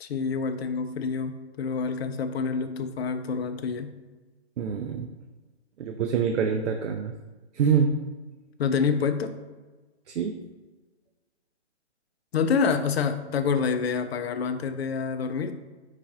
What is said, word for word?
Sí, igual tengo frío, pero alcancé a poner la estufa harto rato ya. Mm, yo puse mi calientacamas. ¿No tenéis puesto? Sí, ¿No te da, o sea, te acordáis de apagarlo antes de a dormir?